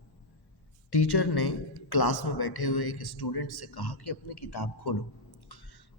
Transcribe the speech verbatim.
Teacher ने class में बैठे हुए एक स्टूडेंट से कहा कि अपनी किताब खोलो।